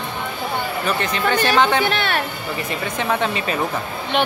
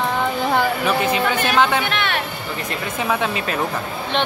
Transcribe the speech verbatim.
Lo que siempre se mata en, lo que siempre se mata en mi peluca. Los